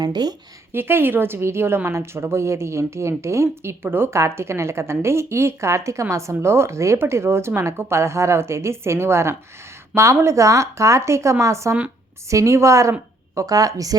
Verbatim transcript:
అండి ఇక ఈరోజు వీడియోలో మనం చూడబోయేది ఏంటి అంటే ఇప్పుడు కార్తీక నెల కదండి. ఈ కార్తీక మాసంలో రేపటి రోజు మనకు పదహారవ తేదీ శనివారం. మామూలుగా కార్తీక మాసం శనివారం ఒక విశేష